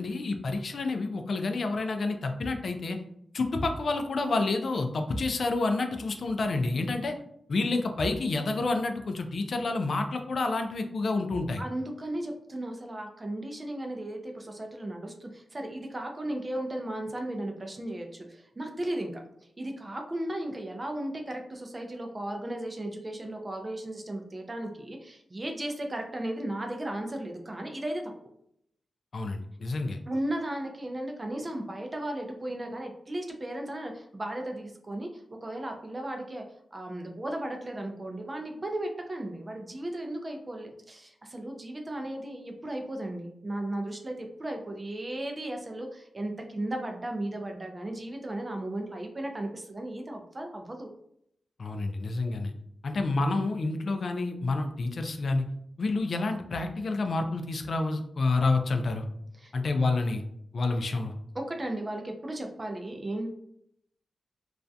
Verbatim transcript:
ఈ పరీక్షలనేవి ఒకళ్ళు గాని, ఎవరైనా గాని తప్పినట్టయితే చుట్టుపక్క వాళ్ళు కూడా వాళ్ళేదో తప్పు చేశారు అన్నట్టు చూస్తూ ఉంటారండి. ఏంటంటే వీళ్ళింక పైకి ఎదగరు అన్నట్టు కొంచెం టీచర్‌ల మాటలు కూడా అలాంటివి ఎక్కువగా ఉంటూ ఉంటాయి. అందుకనే చెప్తున్నా అసలు ఆ కండిషనింగ్ అనేది ఏదైతే ఇప్పుడు సొసైటీలో నడుస్తు సరే ఇది కాకుండా ఇంకేముంటది మానసా అని మీరు నన్ను ప్రశ్న చేయొచ్చు. నాకు తెలీదింక. ఇది కాకుండా ఇంక ఎలా ఉంటే కరెక్ట్ సొసైటీలో ఒక ఆర్గనైజేషన్ ఎడ్యుకేషన్‌లో ఒక ఆర్గనైజేషన్ సిస్టమ్ తేటానికి ఏది చేస్తే కరెక్ట్ అనేది నా దగ్గర ఆన్సర్ లేదు. కానీ ఇదైతే తప్పు. అవునండి. నిజంగే. ఉన్నదానికి ఏంటంటే కనీసం బయట వాళ్ళు ఎటుపోయినా గాని అట్‌లీస్ట్ పేరెంట్స్ అన్నా బాధ్యత తీసుకొని ఒకవేళ ఆ పిల్లవాడికి ఆహ్, బోధపడట్లేదనుకోండి వాడిని ఇబ్బంది పెట్టకండి. వాడి జీవితం ఎందుకు అయిపోలే అసలు జీవితం అనేది ఎప్పుడు అయిపోదండి. నా నా దృష్టిలో అయితే ఎప్పుడు అయిపోదు. ఏది అసలు ఎంత కింద పడ్డా, మీద పడ్డా గాని జీవితం అనేది ఆ మొమెంట్‌లో అయిపోయినట్టు అనిపిస్తది గానీ ఏది అవ్వ అవ్వదు. అవునండి. నిజంగానే. అంటే మనం ఇంట్లో గాని, మనం టీచర్స్ గాని, వీళ్ళు ఎలాంటి ప్రాక్టికల్‌గా మార్పులు తీసుకురావస్ ఆహ్, రావచ్చంటారు? అంటే వాళ్ళని వాళ్ళ విషయంలో. ఒకటండి వాళ్ళకెప్పుడు చెప్పాలి ఏం